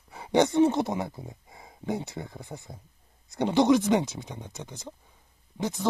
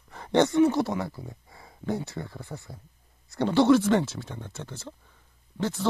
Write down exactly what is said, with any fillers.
休むことなくね、ベンチやからさすがに。しかも独立ベンチみたいになっちゃったでしょ。別